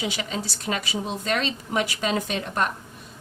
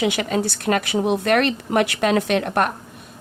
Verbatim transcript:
and this connection will very much benefit about